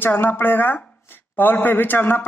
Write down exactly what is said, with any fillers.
विचारना पड़ेगा, पॉल पे भी चढ़ना